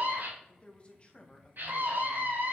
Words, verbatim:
There was a tremor of